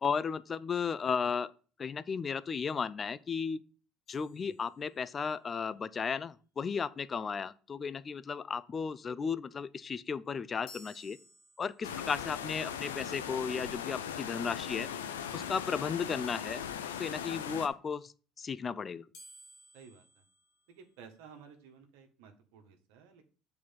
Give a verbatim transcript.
और मतलब अ, कहीं न कहीं मेरा तो ये मानना है कि जो भी आपने पैसा अ, बचाया ना, वही आपने कमाया। तो कहीं न कहीं मतलब आपको ज़रूर मतलब इस चीज़ के ऊपर विचार करना चाहिए और किस प्रकार से आपने अपने पैसे को या जो भी आपकी धनराशि है, उसका प्रबंध करना है, कहीं न कहीं वो आपको स सीखना पड़ेगा। सही बात है। देखिए पैसा हमारे जीवन का एक महत्वपूर्ण हिस्सा है लेकिन